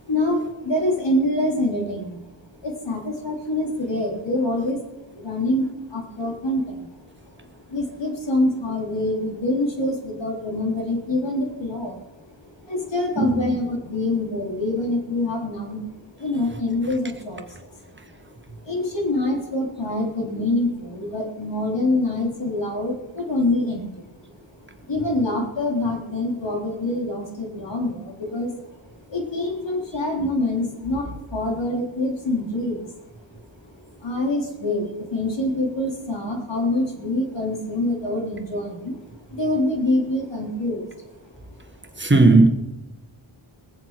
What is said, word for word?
Now there is endless entertainment. Its satisfaction is rare. We're always running after content. We skip songs halfway, we binge shows without remembering even the plot, and still complain about being bored even if we have now, you know, endless of choices. Ancient nights were quiet but meaningful, but modern nights are loud but only empty. Even laughter back then probably lasted longer because it came from shared moments, not forward clips and reels. I swear, if ancient people saw how much we consume without enjoying, they would be deeply confused. Hmm.